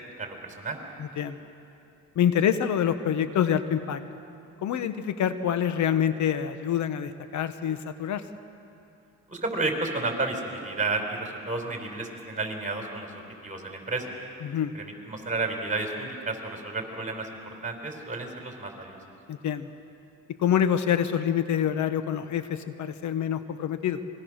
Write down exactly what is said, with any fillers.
a lo personal. Entiendo. Me interesa lo de los proyectos de alto impacto. ¿Cómo identificar cuáles realmente ayudan a destacar sin saturarse? Busca proyectos con alta visibilidad y resultados medibles que estén alineados con los objetivos de la empresa. Ujú, Permitir mostrar habilidades únicas o resolver problemas importantes suelen ser los más valiosos. entiendo. ¿Y cómo negociar esos límites de horario con los jefes sin parecer menos comprometido?